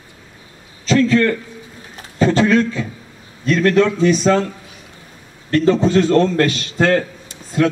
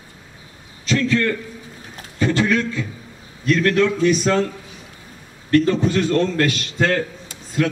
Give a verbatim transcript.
Çünkü kötülük yirmi dört Nisan bin dokuz yüz on beş'te